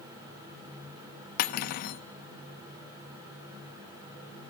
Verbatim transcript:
(no speech)